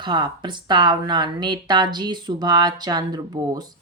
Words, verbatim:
लेखा प्रस्तावना नेताजी सुभाष चंद्र बोस।